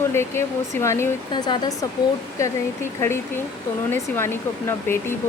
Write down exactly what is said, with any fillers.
को लेके वो शिवानी इतना ज़्यादा सपोर्ट कर रही थी, खड़ी थी, तो उन्होंने शिवानी को अपना बेटी